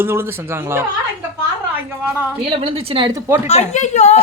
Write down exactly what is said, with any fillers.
விழுந்து செஞ்சாங்களா? இங்க வாடா, இங்க பாறா, இங்க வாடா. கீழ விழுந்துச்சு, நான் எடுத்து போட்டுட்டேன். ஐயோ